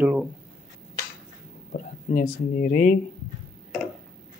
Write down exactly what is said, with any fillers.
dulu beratnya sendiri.